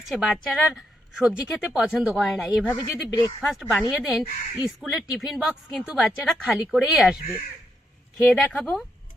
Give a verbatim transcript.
বাচ্চারা সবজি খেতে পছন্দ করে না। এভাবে যদি ব্রেকফাস্ট বানিয়ে দেন, স্কুলের টিফিন বক্স কিন্তু বাচ্চারা খালি করেই আসবে। খেয়ে দেখাবো।